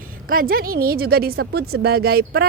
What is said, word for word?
Kerajaan ini juga disebut sebagai